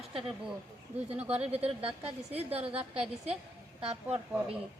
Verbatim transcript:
মাস্টারের বউ দুইজনে ঘরের ভিতরে ধাক্কা দিছে, দরজা আটকায় দিছে। তারপর পরই